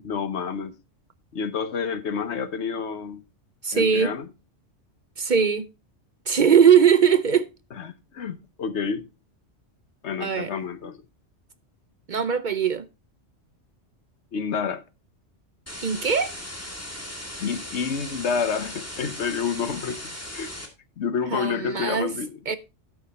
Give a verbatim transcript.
No mames. Y entonces el que más haya tenido el que Sí, gana. sí. Ok. Bueno, A ver, empezamos entonces. nombre, apellido. Indara. ¿En qué? I- Indara. En serio, un nombre. Yo tengo un familiar que se llama Jamás así.